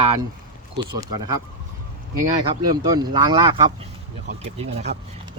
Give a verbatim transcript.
การขูดสดก่อนนะครับง่ายๆครับเริ่มต้นล้างรากครับเดี๋ยวขอเก็บทิ้งกันนะครับ